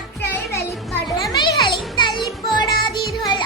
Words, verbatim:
வெளிப்படும் நமைகளை தள்ளி போடாதீர்கள்,